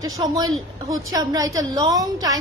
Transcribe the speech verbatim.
সময় হচ্ছে আমরা এটা লং টাইম